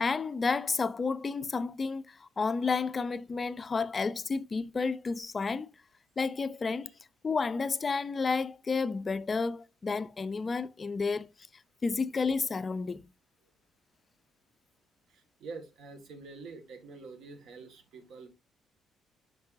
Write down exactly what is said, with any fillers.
and that supporting something online commitment or helps the people to find like a friend who understand like a better than anyone in their physically surrounding. Yes, and similarly, technology helps people